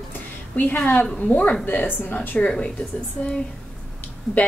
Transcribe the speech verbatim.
We have more of this. I'm not sure. Wait, does it say?